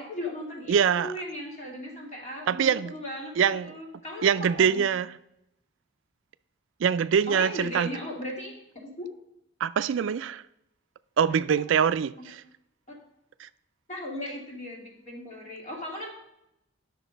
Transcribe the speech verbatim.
Aku juga nonton itu yeah. yang Sheldon-nya sampai habis. Tapi yang yang Kamu yang gedenya yang gedenya oh, yang cerita gedenya. Oh, berarti apa sih namanya? Oh, Big Bang Theory. Tahu nggak itu dia Big Bang Theory? Oh, kamu